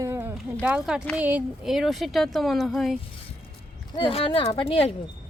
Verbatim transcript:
ডাল কাটলে এই এই রশিটা তো মনে হয় না না আবার নিয়ে আসবো।